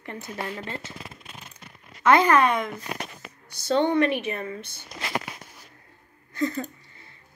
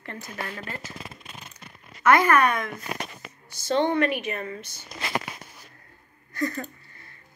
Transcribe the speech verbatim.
into that in a bit. I have so many gems.